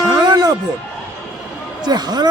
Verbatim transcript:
হারানো ভোট যে হারা